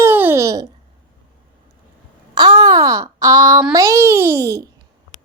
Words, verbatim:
ஆ ஆமை.